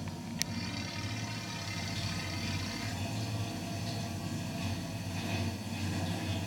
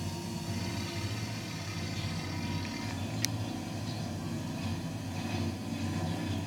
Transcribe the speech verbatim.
(no speech)